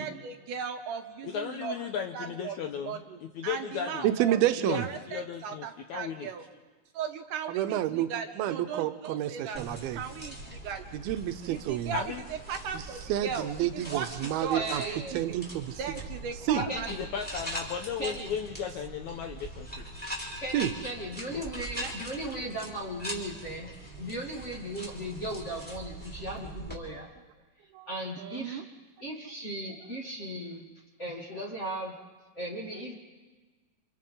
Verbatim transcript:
a girl of using you cannot win it by intimidation, though. If you don't do that, intimidation. You can't win it. So you can win man, look, man, look up comment section. I beg. Did you listen to me? He said the lady was married and pretending to be sick. See, but no, when you guys are in a normal relationship. See, the only way, the only way that man will win is there. The only way the, the girl would have won is if she had a good lawyer, and mm-hmm. if if she if she um, she doesn't have uh, maybe if